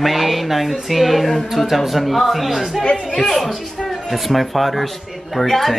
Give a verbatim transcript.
May nineteenth, two thousand eighteen. It's, it's my father's birthday.